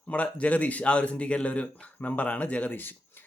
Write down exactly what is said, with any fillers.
നമ്മുടെ ജഗദീഷ് ആ ഒരു സിൻഡിക്കേറ്റിലെ ഒരു മെമ്പറാണ് ജഗദീഷ്.